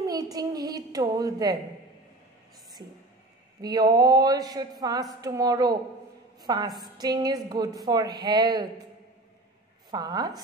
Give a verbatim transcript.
meeting, he told them, see, we all should fast tomorrow. Fasting is good for health. Fast